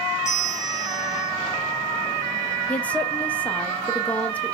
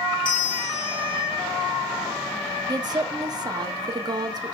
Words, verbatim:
He had certain a sigh for the gods which